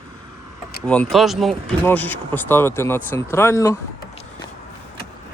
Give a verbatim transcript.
вантажну підножечку поставити на центральну.